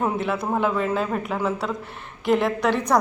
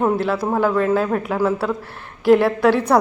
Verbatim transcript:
होऊन दिला, तुम्हाला वेळ नाही भेटला नंतर केल्यात तरी चालतं.